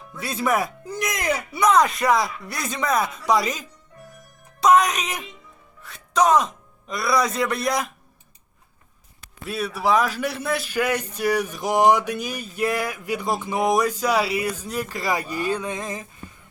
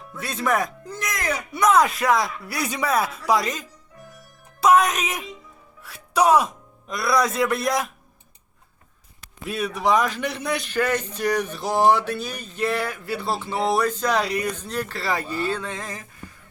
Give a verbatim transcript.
Візьме. Ні, наша візьме. Парі. Парі. Хто розіб'є? Відважних нещасть згодні є, відгукнулися різні країни.